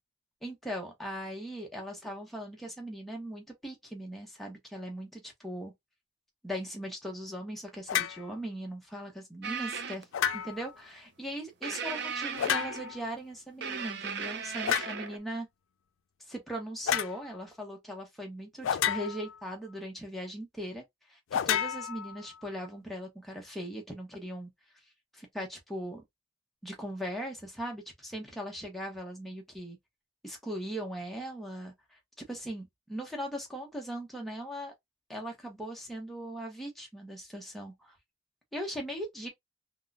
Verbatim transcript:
Então, aí elas estavam falando que essa menina é muito pick me, né? Sabe? Que ela é muito, tipo, dá em cima de todos os homens, só quer saber de homem e não fala com as meninas, quer, entendeu? E aí, isso era o motivo pra elas odiarem essa menina, entendeu? Sendo que a menina se pronunciou, ela falou que ela foi muito, tipo, rejeitada durante a viagem inteira, que todas as meninas, tipo, olhavam pra ela com cara feia, que não queriam ficar, tipo, de conversa, sabe? Tipo, sempre que ela chegava, elas meio que excluíam ela. Tipo assim, no final das contas, a Antonella, ela acabou sendo a vítima da situação. Eu achei meio ridículo.